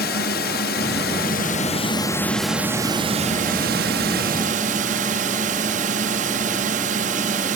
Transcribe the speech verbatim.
(no speech)